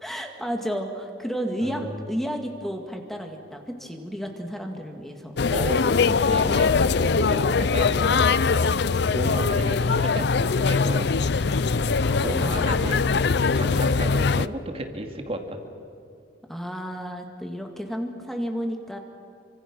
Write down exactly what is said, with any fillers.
맞아. 그런 의학, 의학이 또 발달하겠다. 그치? 우리 같은 사람들을 위해서. 네. 아, 이것도 있을 것 같다. 아, 또 이렇게 상상해보니까